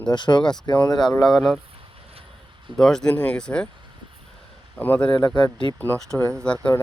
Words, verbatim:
দর্শক, আজকে আমাদের আলু লাগানোর দশ দিন হয়ে গেছে। আমাদের এলাকার ডিপ নষ্ট হয়েছে, যার কারণে